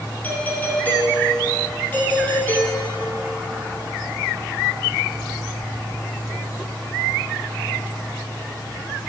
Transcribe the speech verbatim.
(no speech)